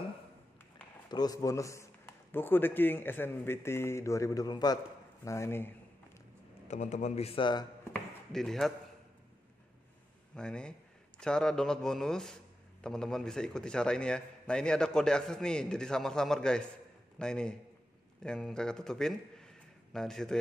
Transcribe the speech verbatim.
Terus bonus buku The King S M B T dua ribu dua puluh empat. Nah ini teman-teman bisa dilihat. Nah ini cara download bonus. Teman-teman bisa ikuti cara ini ya. Nah ini ada kode akses nih, jadi samar-samar guys. Nah ini yang kakak tutupin. Nah di situ ya.